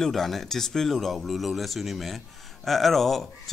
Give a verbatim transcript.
လုပ်တာနဲ့ display လုပ်တာကိုဘယ်လိုလုပ်လဲဆွေးနွေးမယ်အဲအဲ့တော့